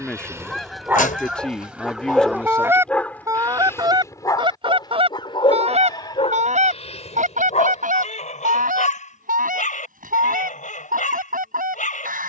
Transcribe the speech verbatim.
Mission. After tea, my views on the subject.